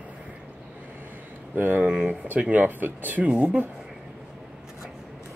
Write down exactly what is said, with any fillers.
Then taking off the tube,